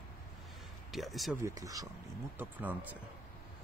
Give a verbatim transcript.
Der ist ja wirklich schon die Mutterpflanze.